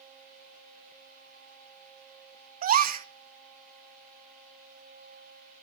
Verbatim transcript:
(no speech)